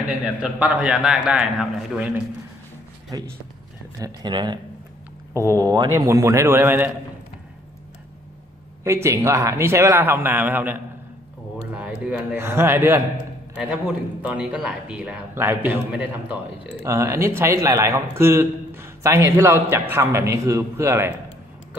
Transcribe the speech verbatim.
เนี่ยเนี่ยจนปั้นพญานาคได้นะครับให้ดูนิดนึงเฮ้ยเห็นไหมโอ้โหนี่หมุนหมุนให้ดูได้ไหมเนี่ยเฮ้ยเจ๋งอ่ะนี่ใช้เวลาทำนานไหมครับเนี่ยโอ้หลายเดือนเลยครับหลายเดือนแต่ถ้าพูดถึงตอนนี้ก็หลายปีแล้วครับหลายปีไม่ได้ทำต่อเฉยๆอันนี้ใช้หลายๆครับคือสาเหตุที่เราอยากทำแบบนี้คือเพื่ออะไร